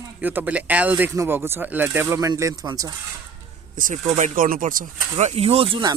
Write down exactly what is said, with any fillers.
यो तपाईले एल देख्नु भएको छ, यसलाई डेभलपमेन्ट लेन्थ भन्छ, यसरी प्रोभाइड गर्नुपर्छ। र यो जुन